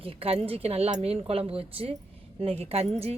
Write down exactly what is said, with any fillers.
இன்றைக்கி கஞ்சிக்கு நல்லா மீன் குழம்பு வச்சு இன்றைக்கி கஞ்சி